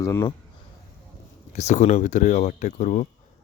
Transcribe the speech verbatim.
জন্য কিছুক্ষণের ভিতরে ওভারটেক করব।